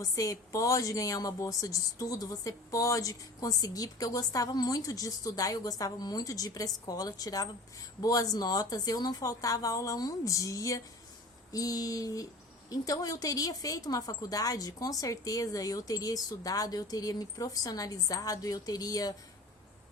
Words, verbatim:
Você pode ganhar uma bolsa de estudo, você pode conseguir, porque eu gostava muito de estudar, eu gostava muito de ir para a escola, tirava boas notas, eu não faltava aula um dia, e então eu teria feito uma faculdade, com certeza eu teria estudado, eu teria me profissionalizado, eu teria